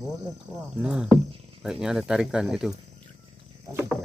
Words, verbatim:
Boleh tuang. Nah, baiknya ada tarikan itu.